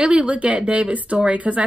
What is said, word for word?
really look at David's story, because I